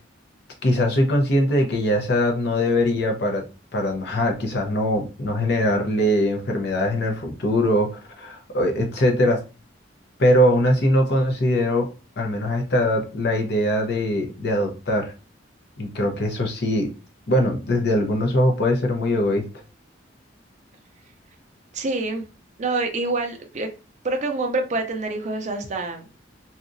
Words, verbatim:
Quizás soy consciente de que ya esa edad no debería para, para ajá, quizás no, no generarle enfermedades en el futuro, o- etcétera. Pero aún así no considero, al menos a esta edad, la idea de, de adoptar. Y creo que eso sí, bueno, desde algunos ojos puede ser muy egoísta. Sí, no, igual, eh, creo que un hombre puede tener hijos hasta